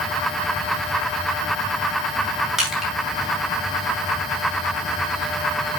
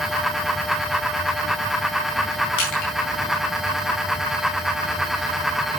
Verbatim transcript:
(no speech)